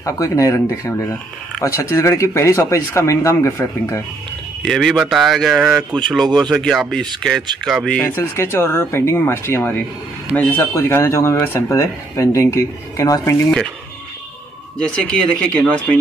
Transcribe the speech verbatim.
आपको एक नया रंग देखने मिलेगा। और छत्तीसगढ़ की पहली शॉप है जिसका मेन काम गिफ्ट रैपिंग का है। ये भी बताया गया है कुछ लोगों से कि आप स्केच का भी, पेंसिल स्केच और पेंटिंग में मास्टरी हमारी। मैं जैसे आपको दिखाना चाहूँगा, मेरे पास सैंपल है पेंटिंग की, कैनवास पेंटिंग। जैसे कि ये देखिए कैनवास पेंटिंग